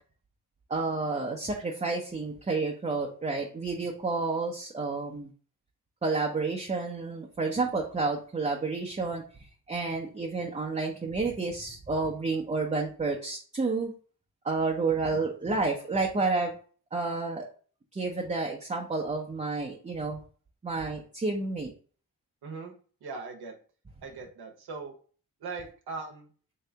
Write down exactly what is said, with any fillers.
uh, sacrificing career growth, right? Video calls, um, collaboration, for example, cloud collaboration, and even online communities uh, bring urban perks to uh, rural life. Like what I've uh, given the example of my, you know, my teammate. Mm-hmm. Yeah, I get, I get that. So, like, um,